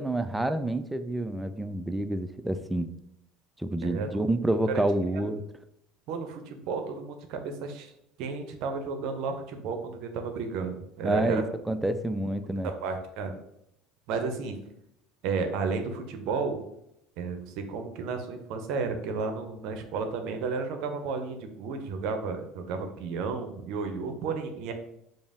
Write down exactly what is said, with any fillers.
Não, é raramente haviam, haviam brigas assim, tipo, de, de um provocar o Antigamente, outro. pô, no futebol, todo mundo de cabeça quente, tava jogando lá futebol quando ele tava brigando. Era, Ah, isso era acontece muito, essa né? parte, cara. Mas assim, é, além do futebol, é, não sei como que na sua infância era, porque lá no- na escola também a galera jogava bolinha de gude, jogava, jogava peão, ioiô, porém,